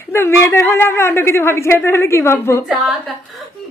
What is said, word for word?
কিন্তু মেয়েদের হলে আমরা অন্য কিছু ভাবি, ছেলেদের হলে কি ভাববো?